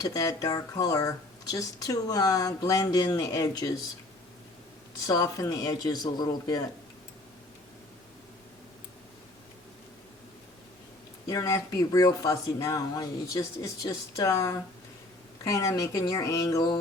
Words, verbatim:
to that dark color just to uh, blend in the edges, soften the edges a little bit. You don't have to be real fussy now. It's just, it's just uh, kind of making your angle